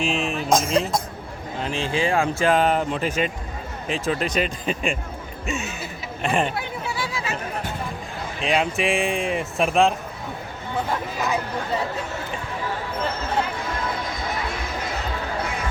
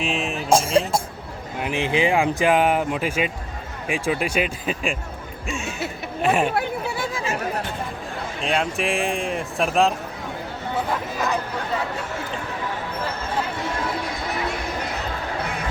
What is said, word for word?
मुलगी आणि हे आमच्या मोठे शेठ, हे छोटे शेठ हे आमचे सरदार.